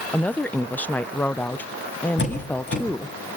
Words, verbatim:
Another English knight rode out, and he fell too.